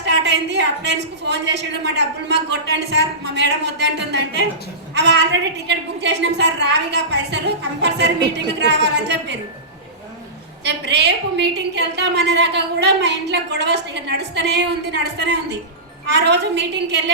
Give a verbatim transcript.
Start అయింది. అప్లయన్స్కి phone చేసాడు, మా డబ్బులు మాకు కొట్టండి సార్, మా మేడం వద్దంటుందంటే అవి ఆల్రెడీ టికెట్ బుక్ చేసినాం సార్, రావిగా పైసలు కంపల్సరీ మీటింగ్కి రావాలని చెప్పారు. చెప్పి రేపు మీటింగ్కి వెళ్తాం అనేదాకా కూడా మా ఇంట్లో గొడవ నడుస్తూనే ఉంది నడుస్తూనే ఉంది ఆ రోజు మీటింగ్కి వెళ్ళే